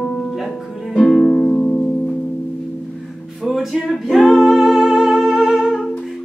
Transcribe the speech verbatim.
la colère. Faut-il bien